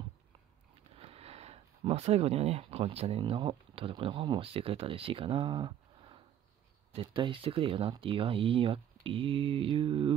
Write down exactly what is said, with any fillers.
まあ最後にはね、このチャンネルの方、登録の方もしてくれたら嬉しいかな。絶対してくれよなって言わ、言いわ、言う、